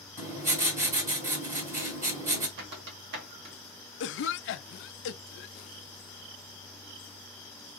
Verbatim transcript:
(no speech)